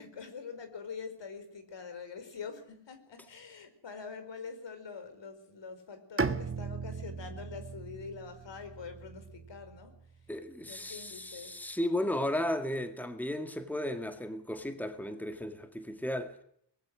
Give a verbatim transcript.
hacer una corrida estadística de regresión para ver cuáles son lo, los, los factores que están ocasionando la subida y la bajada y poder pronosticar, ¿no? Eh, sí, bueno, ahora de, también se pueden hacer cositas con la inteligencia artificial.